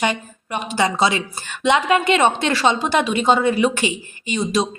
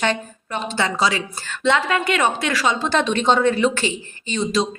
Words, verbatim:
প্রচেষ্টায় রক্তদান করেন। ব্লাড ব্যাংকে রক্তের স্বল্পতা দূরীকরণের লক্ষ্যেই এই উদ্যোগ।